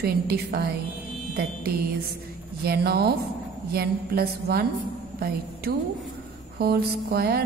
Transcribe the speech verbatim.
twenty-five, that is n of n plus one by two whole square